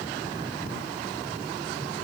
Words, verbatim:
(no speech)